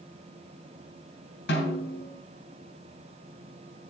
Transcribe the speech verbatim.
(no speech)